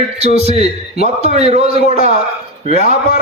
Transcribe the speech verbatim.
చూసి మొత్తం ఈ రోజు కూడా వ్యాపార